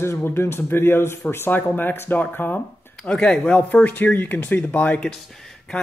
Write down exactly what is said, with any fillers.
We're doing some videos for cycle max dot com. Okay, well, first here you can see the bike. It's